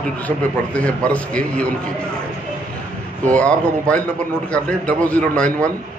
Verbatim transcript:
जो जिस्म पे पड़ते हैं बरस के, ये उनके लिए है। तो आपका मोबाइल नंबर नोट कर लें, डबल ज़ीरो नाइन वन